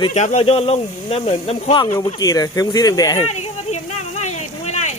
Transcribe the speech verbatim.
สิจับเราโยนลงน้ำเหมือนน้ำคว้างอยู่เมื่อกี้เลยถึงสีแดงๆนี่ก็มาเทียมหน้ามาไม่ใหญ่ตรงไม่ไร